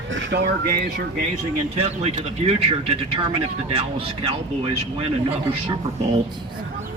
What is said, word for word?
Stargazer gazing intently to the future to determine if the Dallas Cowboys win another Super Bowl.